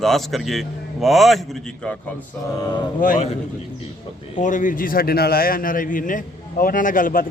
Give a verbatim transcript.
ਅਰਦਾਸ ਕਰੀਏ। ਵਾਹਿਗੁਰੂ ਜੀ ਕਾ ਖਾਲਸਾ ਵਾਹਿਗੁਰੂ ਜੀ ਕੀ ਫਤਿਹ। ਹੋਰ ਵੀਰ ਜੀ ਸਾਡੇ ਨਾਲ ਆਏ ਐਨ ਆਰ ਆਈ ਵੀਰ ਨੇ, ਉਹਨਾਂ ਨਾਲ ਗੱਲਬਾਤ